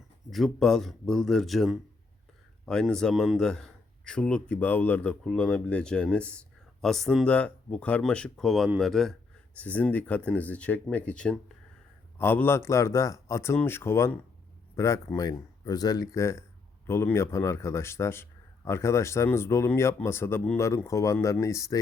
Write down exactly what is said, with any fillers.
Cubbal, bıldırcın, aynı zamanda çulluk gibi avlarda kullanabileceğiniz, aslında bu karmaşık kovanları sizin dikkatinizi çekmek için avlaklarda atılmış kovan bırakmayın. Özellikle dolum yapan arkadaşlar. Arkadaşlarınız dolum yapmasa da bunların kovanlarını isteyin.